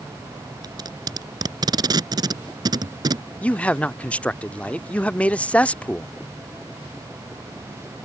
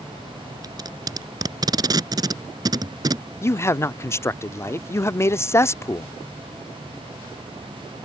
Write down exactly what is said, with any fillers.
You have not constructed life. You have made a cesspool.